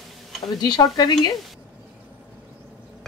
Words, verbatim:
अब dish out करेंगे।